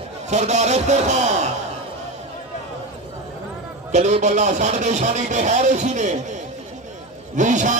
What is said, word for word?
सरदार अख्तर खान कलीमुल्लाह सन निशानी ते हैरिस ने